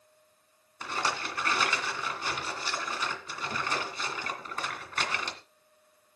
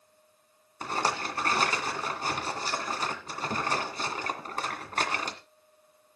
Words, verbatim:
(no speech)